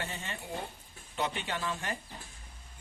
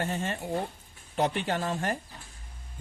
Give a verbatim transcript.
रहे हैं वो टॉपिक का नाम है